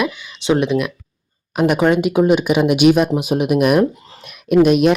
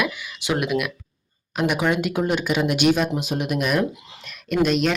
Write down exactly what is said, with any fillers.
சொல்லுதுங்க. அந்த குழந்தைக்குள்ள இருக்கிற அந்த ஜீவாத்மா சொல்லுதுங்க, இந்த